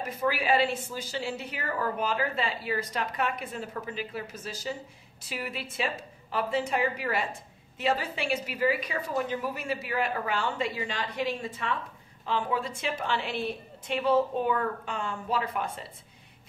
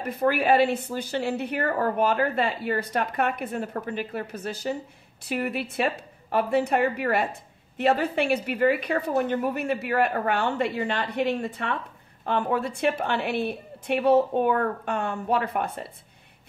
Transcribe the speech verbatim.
Before you add any solution into here or water, that your stopcock is in the perpendicular position to the tip of the entire burette. The other thing is be very careful when you're moving the burette around that you're not hitting the top um, or the tip on any table or um, water faucets.